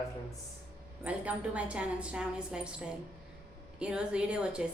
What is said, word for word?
Friends, welcome to my channel Sravani's life style. ఈరోజు video వచ్చేసి